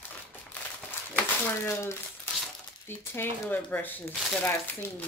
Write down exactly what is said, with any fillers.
It's one of those detangler brushes that I've seen